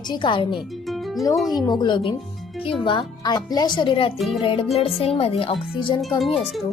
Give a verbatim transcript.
ची कारणे low haemoglobin किंवा आपल्या शरीरातील रेड ब्लड सेल मध्ये ऑक्सिजन कमी असतो